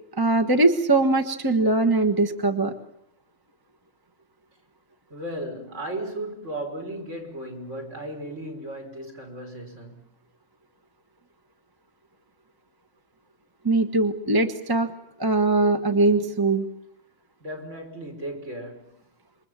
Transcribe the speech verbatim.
Uh, there is so much to learn and discover. Well, I should probably get going, but I really enjoyed this conversation. Me too. Let's talk uh, again soon. Definitely take care.